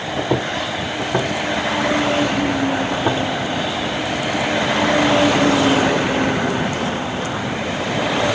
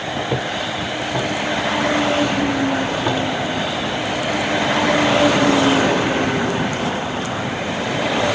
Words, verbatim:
(no speech)